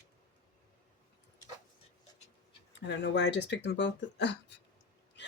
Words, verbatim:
I don't know why I just picked them both up.